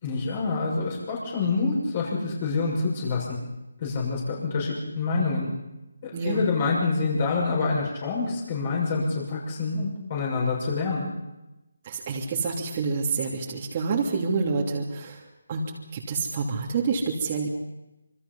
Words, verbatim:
Ja, also es braucht schon Mut, solche Diskussionen zuzulassen, besonders bei unterschiedlichen Meinungen. Äh, Viele Ja. Gemeinden sehen darin aber eine Chance, gemeinsam zu wachsen und voneinander zu lernen. Also ehrlich gesagt, ich finde das sehr wichtig, gerade für junge Leute. Und gibt es Formate, die speziell